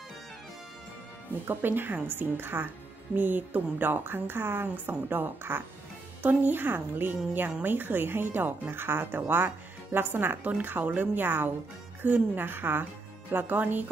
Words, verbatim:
นี่ก็เป็นหางสิงค่ะมีตุ่มดอกข้างๆสองดอกค่ะต้นนี้หางลิงยังไม่เคยให้ดอกนะคะแต่ว่าลักษณะต้นเขาเริ่มยาวขึ้นนะคะแล้วก็นี่